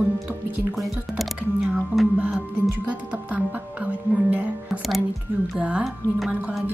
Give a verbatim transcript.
untuk bikin kulit itu tetap kenyal, lembab, dan juga tetap tampak awet muda. Nah, selain itu juga minuman kolagen